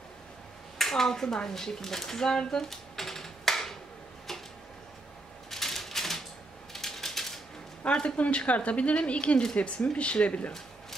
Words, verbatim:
Altı da aynı şekilde kızardı. Artık bunu çıkartabilirim. İkinci tepsimi pişirebilirim.